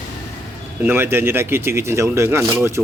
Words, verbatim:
இந்த மாதிரி தெரிஞ்சுட்டா கீச்சு கீச்சுன்னு சவுண்டு வைங்க, அந்தளவு வச்சு